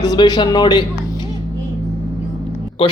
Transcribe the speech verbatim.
exhibition ನೋಡಿ